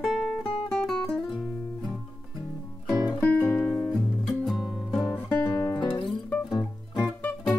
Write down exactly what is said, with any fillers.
(no speech)